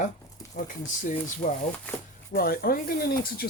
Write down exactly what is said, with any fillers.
I can see as well. Right, I'm going to need to just